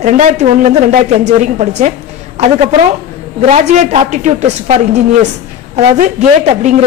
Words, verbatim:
ரெண்டாயிரத்தி ஒன்றுலேருந்து ரெண்டாயிரத்தி அஞ்சு வரைக்கும் படித்தேன். அதுக்கப்புறம் graduate aptitude test for engineers, அதாவது கேட் அப்படிங்கிற